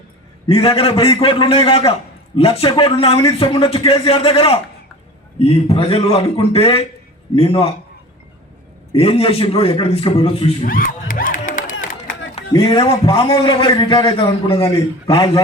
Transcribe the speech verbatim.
మీ దగ్గర వెయ్యి కోట్లు ఉన్నాయి కాక లక్ష కోట్లు అవినీతి సొమ్ము ఉండొచ్చు కేసీఆర్ దగ్గర. ఈ ప్రజలు అనుకుంటే నిన్ను ఏం చేసిండ్రో ఎక్కడ తీసుకుపోయినో చూసి నేనేమో ఫామ్ హౌస్లో పోయి రిటైర్ అవుతాను అనుకున్నా కానీ కాదు.